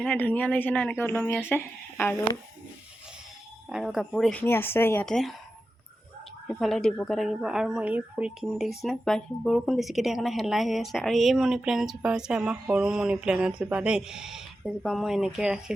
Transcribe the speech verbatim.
এনে ধুনীয়া লাগিছে না এনেকৈ ওলমি আছে আৰু আৰু কাপোৰ এইখিনি আছে ইয়াতে ইফালে দিবগৈ লাগিব আৰু মই এই ফুলখিনি দেখিছোঁ না বৰষুণ বেছিকৈ দিয়া কাৰণে হেলাই হৈ আছে আৰু এই মনি প্লেণ্টজোপা হৈছে আমাৰ সৰু মনি প্লেণ্টজোপা দেই এইজোপা মই এনেকৈ ৰাখি